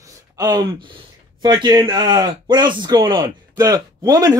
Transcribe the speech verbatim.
Um, fucking, uh, what else is going on? The woman who